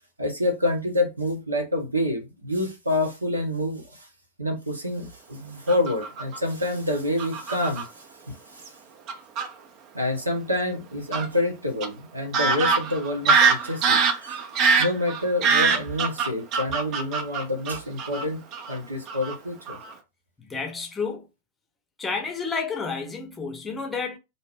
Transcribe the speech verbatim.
I see a country that move like a wave, huge, powerful, and move, you know, pushing forward. And sometimes the wave is calm, and sometimes it's unpredictable, and the rest of the world must adjust it. No matter what anyone says, China will remain one of the most important countries for the future. That's true. China is like a rising force. You know that